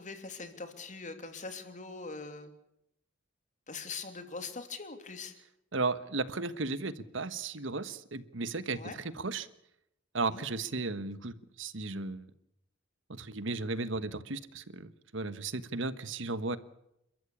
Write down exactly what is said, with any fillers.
face à une tortue, heu, comme ça sous l'eau, heu, parce que ce sont de grosses tortues en plus? Alors, la première que j'ai vue était pas si grosse et mais c'est vrai qu'elle était Ouais. très proche. Alors après je Ouais. sais, heu, du coup, si je entre guillemets «je rêvais de voir des tortues», c'était parce que, voilà, je sais très bien que si j'en vois